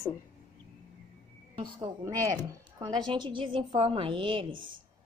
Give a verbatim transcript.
Os cogumelos, quando a gente desenforma eles,